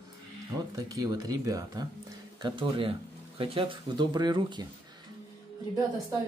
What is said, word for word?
Вот такие вот ребята, которые хотят в добрые руки. Ребята ставят